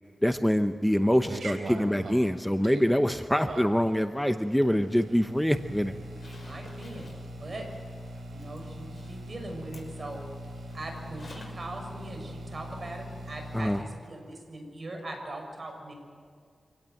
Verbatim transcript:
that's when the emotions start kicking back in. So maybe that was probably the wrong advice to give her, to just be friends with him. Might be, but you know she, she's dealing with it. So I, when she calls me and she talk about it, I, uh-huh. I just put a listening ear. I don't talk negative.